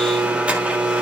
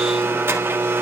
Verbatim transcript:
(no speech)